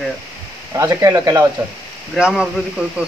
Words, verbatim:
రాజకీయాల్లోకి ఎలా వచ్చారు? గ్రామ అభివృద్ధి కోసం